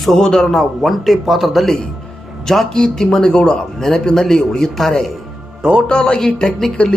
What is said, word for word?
ಸಹೋದರನ ಒಂಟೆ ಪಾತ್ರದಲ್ಲಿ ಜಾಕಿ ತಿಮ್ಮನಗೌಡ ನೆನಪಿನಲ್ಲಿ ಉಳಿಯುತ್ತಾರೆ. ಟೋಟಲ್ ಆಗಿ ಟೆಕ್ನಿಕಲಿ